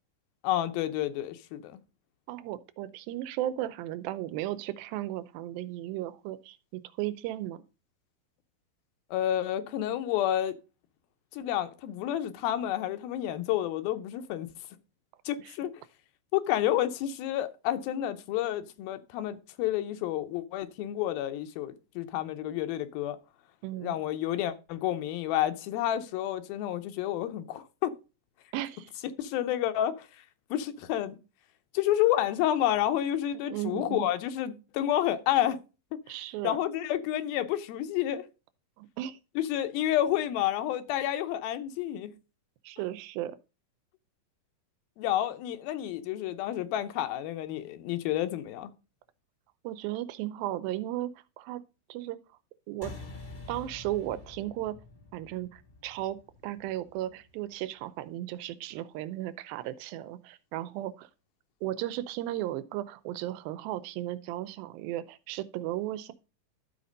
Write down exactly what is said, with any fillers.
啊，对对对，是的。哦，我我听说过他们，但我没有去看过他们的音乐会，你推荐吗？呃，可能我这两，他无论是他们还是他们演奏的，我都不是粉丝。就是我感觉我其实，哎，真的除了什么，他们吹了一首我我也听过的一首，就是他们这个乐队的歌，让嗯，我有点共鸣以外，其他的时候真的我就觉得我很困，尤其是那个不是很，就说是晚上嘛，然后又是一堆烛火，嗯嗯，就是灯光很暗，然是，后这些歌你也不熟悉。就是音乐会嘛，然后大家又很安静，是是。然后你，那你就是当时办卡的那个，你你觉得怎么样？我觉得挺好的，因为他就是我当时我听过，反正超大概有个六七场，反正就是值回那个卡的钱了。然后我就是听了有一个我觉得很好听的交响乐，是德国小